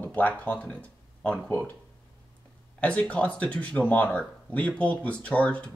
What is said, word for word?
the Black Continent," unquote. As a constitutional monarch, Leopold was charged